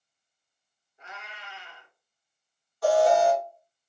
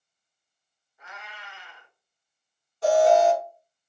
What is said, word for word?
(no speech)